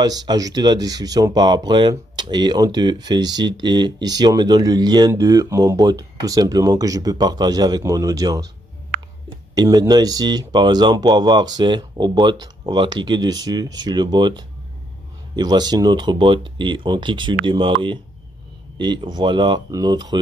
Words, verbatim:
Ajouter la description par après et on te félicite. Et ici, on me donne le lien de mon bot, tout simplement, que je peux partager avec mon audience. Et maintenant ici, par exemple, pour avoir accès au bot, on va cliquer dessus, sur le bot. Et voici notre bot. Et on clique sur démarrer. Et voilà notre